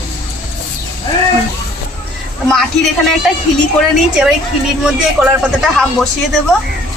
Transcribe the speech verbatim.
মাটির এখানে একটা খিলি করে নিয়েছি, এবার এই খিলির মধ্যে কলার পাতাটা হাফ বসিয়ে দেবো।